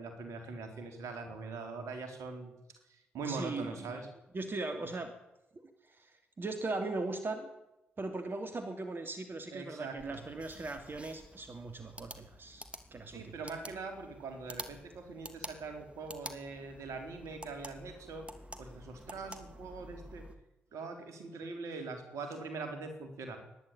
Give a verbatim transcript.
las primeras generaciones era la novedad, ahora ya son muy monótonos, sí, ¿sabes? Yo estoy, o sea, yo esto a mí me gustan, pero porque me gusta Pokémon en sí, pero sí que es Exacto. verdad que las primeras generaciones son mucho mejor que las, que las sí, últimas. Pero más que nada porque cuando de repente cogen y te sacan un juego de, del anime que habían hecho, pues dices, ostras, un juego de este, oh, es increíble, las cuatro primeras veces funcionan.